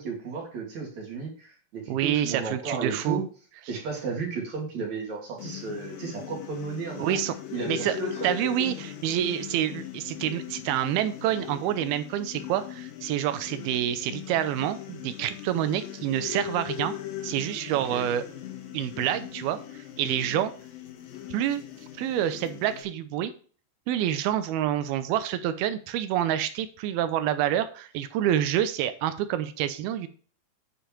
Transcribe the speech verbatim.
qui est au pouvoir que, tu sais, aux États-Unis, il y a quelque chose, tout Oui, le ça monde en fluctue de parle et fou. tout. Et je sais pas si t'as vu que Trump, il avait genre sorti ce- tu sais, sa propre monnaie un Oui, moment. son- Il mais avait ça, fait t'as vu, oui, j'ai- c'est- c'était c'était un meme coin. En gros, les meme coins, c'est quoi? C'est genre, c'est des, c'est littéralement des crypto-monnaies qui ne servent à rien. C'est juste genre euh, une blague, tu vois. Et les gens, plus, plus euh, cette blague fait du bruit, plus les gens vont, vont voir ce token, plus ils vont en acheter, plus il va avoir de la valeur. Et du coup, le jeu, c'est un peu comme du casino. Du